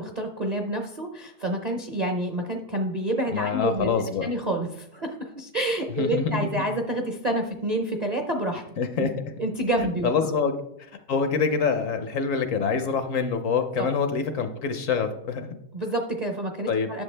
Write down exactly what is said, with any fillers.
اختار الكلية بنفسه، فما كانش يعني ما كان كان بيبعد عني ما خلاص وبيناقشاني بقى. خالص اللي أنتِ عايزاه، عايزة تاخدي السنة في اتنين في تلاتة براحتِك، أنتِ جنبي وكده. خلاص هو هو كده، كده الحلم اللي كان عايزه راح منه، فهو كمان آه. هو تلاقيه كان فاقد الشغف. بالضبط كده، فما كانتش طيب فارقة